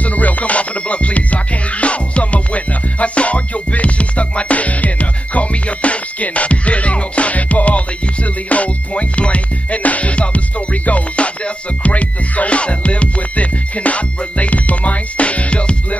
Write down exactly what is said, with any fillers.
To the real, come off of the blunt, please. I came home, summer winter. I saw your bitch and stuck my dick in her. Call me a pimp skinner. It ain't no time for all of you silly hoes, point blank. And that's just how the story goes. I desecrate the souls that live within. Cannot relate, my mind state just live.